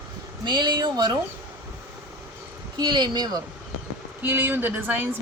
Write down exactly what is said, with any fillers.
மேலேயும் வரும் கீழேயுமே வரும். கீழேயும் இந்த டிசைன்ஸ்